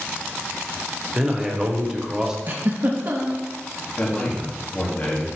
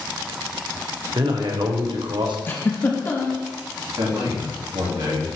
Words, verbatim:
Then I had only to cross the line one day.